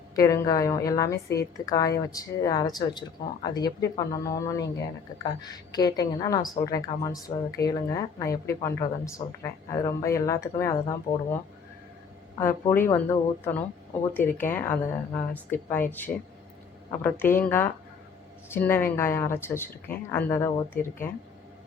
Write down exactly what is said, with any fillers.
பெருங்காயம் எல்லாமே சேர்த்து காய வச்சு அரைச்சி வச்சுருக்கோம். அது எப்படி பண்ணணும்னு நீங்கள் எனக்கு க கேட்டிங்கன்னா நான் சொல்கிறேன். கமெண்ட்ஸில் கேளுங்க, நான் எப்படி பண்ணுறதுன்னு சொல்கிறேன். அது ரொம்ப எல்லாத்துக்குமே அதை தான் போடுவோம். அதை புளி வந்து ஊற்றணும், ஊற்றிருக்கேன், அதை நான் ஸ்கிப் ஆயிடுச்சு. அப்புறம் தேங்காய், சின்ன வெங்காயம் அரைச்சி வச்சுருக்கேன், அந்த இதை ஊற்றிருக்கேன்.